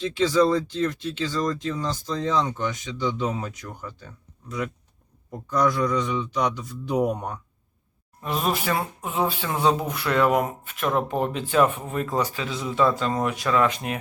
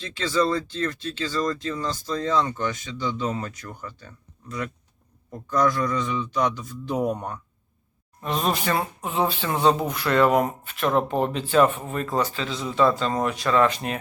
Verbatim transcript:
тільки залетів, тільки залетів на стоянку, а ще додому чухати. Вже покажу результат вдома. Зовсім, зовсім забув, що я вам вчора пообіцяв викласти результати мого вчорашньої